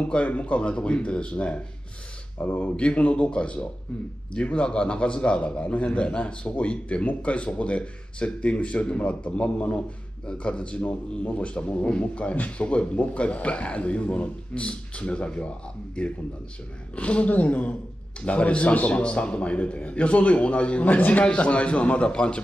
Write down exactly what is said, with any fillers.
向かい向かいなとこ行ってですね、うん、あの岐阜のどっかですよ、うん、岐阜だか中津川だかあの辺だよね、うん、そこ行ってもう一回そこでセッティングしておいてもらったまんまの形の戻したものをもう一回、うん、そこへもう一回バーンとユンボの爪先は入れ込んだんですよね。その時の流れスタントマンスタントマン入れて、いやその時同じ同じ同じのまだパンチ